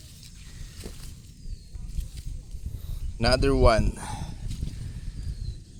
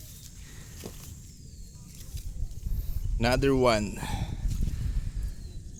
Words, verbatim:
Another one.